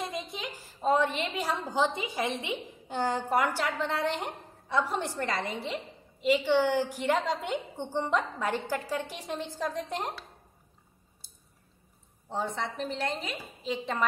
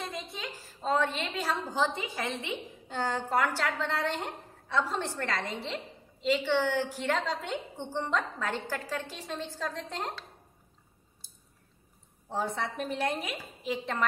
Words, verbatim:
देखिए, और ये भी हम बहुत ही हेल्दी कॉर्न चाट बना रहे हैं। अब हम इसमें डालेंगे एक खीरा ककड़ी, कुकुम्बर बारीक कट करके इसमें मिक्स कर देते हैं, और साथ में मिलाएंगे एक टमाटर।